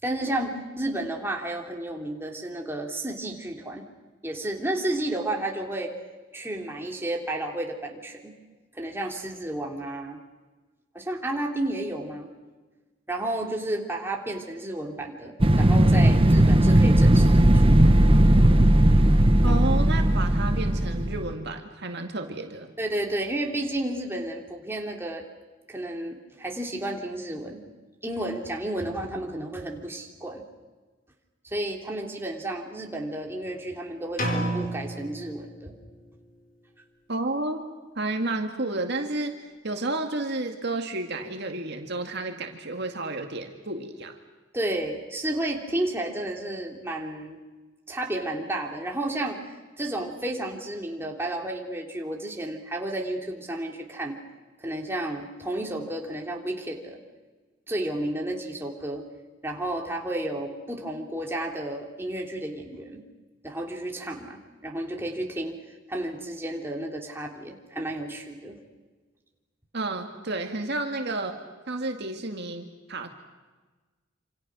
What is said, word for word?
但是像日本的话，还有很有名的是那个四季剧团，也是那四季的话，他就会去买一些百老汇的版权，可能像狮子王啊，好像阿拉丁也有吗？然后就是把它变成日文版的，然后在日本是可以正式演出。哦，那把它变成日文版还蛮特别的。对对对，因为毕竟日本人普遍那个可能还是习惯听日文，英文讲英文的话，他们可能会很不习惯，所以他们基本上日本的音乐剧，他们都会全部改成日文的。哦，还蛮酷的，但是有时候就是歌曲改一个语言之后，它的感觉会稍微有点不一样。对，是会听起来真的是蛮差别蛮大的。然后像这种非常知名的百老汇音乐剧，我之前还会在 YouTube 上面去看，可能像同一首歌，可能像 Wicked 的最有名的那几首歌，然后它会有不同国家的音乐剧的演员，然后就去唱嘛，然后你就可以去听他们之间的那个差别，还蛮有趣的。嗯，对，很像那个像是迪士尼卡